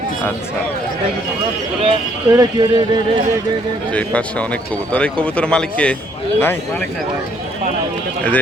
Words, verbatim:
আচ্ছা, এই পাশে অনেক কবুতর। এই কবুতর মালিক কে নাই?